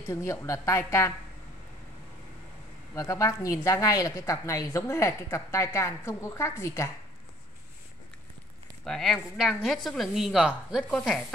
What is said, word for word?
thương hiệu là Taycan. Và các bác nhìn ra ngay là cái cặp này giống hệt cái cặp Taycan, không có khác gì cả. Và em cũng đang hết sức là nghi ngờ, rất có thể